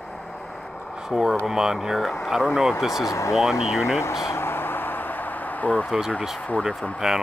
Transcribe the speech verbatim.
Four of them on here. I don't know if this is one unit or if those are just four different panels.